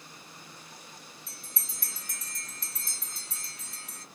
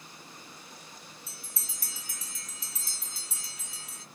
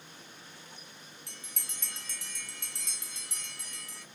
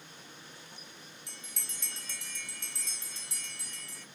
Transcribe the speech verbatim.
(no speech)